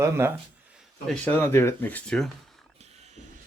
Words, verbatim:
eşyalarına devretmek istiyor.